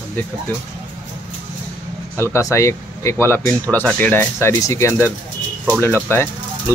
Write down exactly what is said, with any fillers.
देख सकते हो हल्का सा एक एक वाला पिन थोड़ा सा टेढ़ा है, शायद इसी के अंदर प्रॉब्लम लगता है।